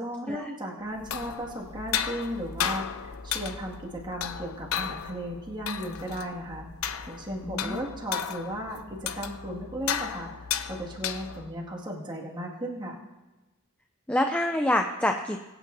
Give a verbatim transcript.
ลองเริ่มจากการแชร์ประสบการณ์จริงหรือว่าชวนทำกิจกรรมเกี่ยวกับอาหารทะเลที่ยั่งยืนก็ได้นะคะอย่างเช่นพวกเวิร์กช็อปหรือว่ากิจกรรมกลุ่มเล็กๆนะคะก็จะช่วยให้คนนี้เขาสนใจกันมากขึ้นค่ะแล้วถ้าอยากจัดกิจ